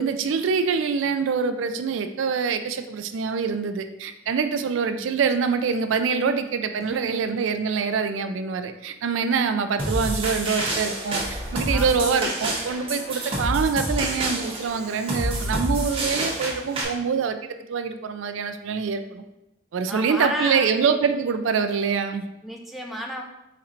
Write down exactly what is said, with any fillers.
இந்த சில்லறைகள் இல்லன்ற ஒரு பிரச்சனை எக்க எக்கச்சக்க பிரச்சனையாவே இருந்தது. கண்டக்டர் சொல்லுவாரு, "சில்லற இருந்தா மட்டும் ஏறுங்க. ரூ. பதினேழு டிக்கெட்டு. ரூ. பதினேழு கையில இருந்தா ஏறுங்கள்ல ஏறாதீங்க" அப்படின்னுவாரு. நம்ம என்ன நம்ம ரூ. பத்து, ரூ. அஞ்சு, ரூ. ரெண்டு கிட்ட இருக்கும். நம்மகிட்ட ரூ. இருபது இருக்கும். கொண்டு போய் குடுத்து காலங்காத்தால எங்கேயும் நம்ம உத்தரவு வாங்குறேன்னு நம்ம ஒரு வேலையா போயிட்டுருப்போம். போம்போது அவர்கிட்ட திட்டு வாங்கிட்டு போற மாதிரியான சூழ்நிலை ஏற்படும். அவர் ஆமா. சொல்லியும் ஆனா தப்பில்ல. எவ்வளோ பேருக்கு குடுப்பாரு அவரு இல்லையா? நிச்சயமா. ஆனா